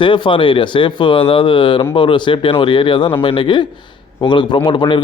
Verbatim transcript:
சேஃபான area, safe அதாவது ரொம்ப ஒரு சேஃப்டியான ஒரு ஏரியா தான் நம்ம இன்றைக்கி உங்களுக்கு ப்ரொமோட் பண்ணியிருக்கோம்.